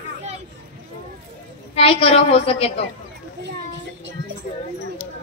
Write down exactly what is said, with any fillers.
Try करो हो सके तो।